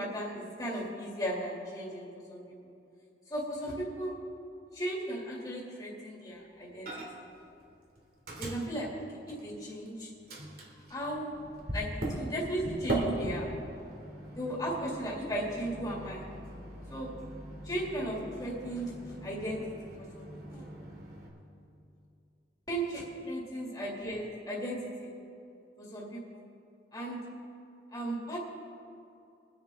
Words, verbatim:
matter is kind of easier than changing for some people. So for some people, change can actually threaten their identity. They can feel like, okay, if they change, how, like, it will definitely change who they are. They will ask questions like, if I change, who am I? So change kind of threatens identity for some people. Change threatens ide- identity for some people. And um, part